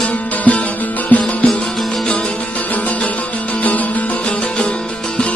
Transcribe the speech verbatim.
(no speech)